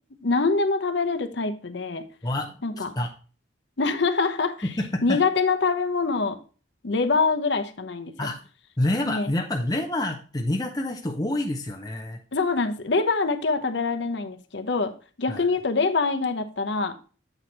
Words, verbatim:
何でも食べれるタイプで、わ、なんか 来た。苦手な食べ物、レバーぐらいしかないんですよ。あ、レバー、で、やっぱレバーって苦手な人多いですよね。そうなんです。レバーだけは食べられないんですけど、逆に言うはとレバー以外だったら、